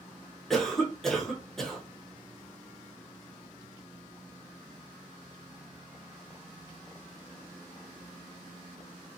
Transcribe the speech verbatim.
(no speech)